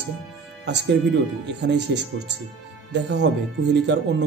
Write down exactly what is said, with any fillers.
আজকের ভিডিওটি এখানেই শেষ করছি। দেখা হবে কুহেলিকার অন্য